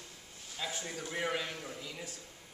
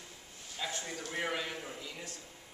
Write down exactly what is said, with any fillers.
actually the rear end or anus